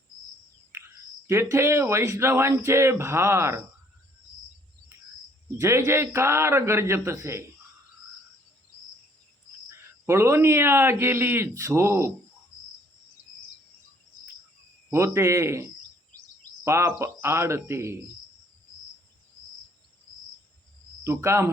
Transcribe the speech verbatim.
तेथे वैष्णवांचे भार जय जयकार गर्जतसे. पळोनिया गेली झोप होते पाप आडते. तुका